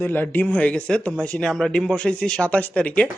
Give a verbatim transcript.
ডিম হয়ে গেছে। তো মেশিনে আমরা ডিম বসাইছি সাতাশ তারিখে।